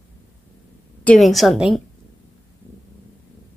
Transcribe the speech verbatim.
doing something.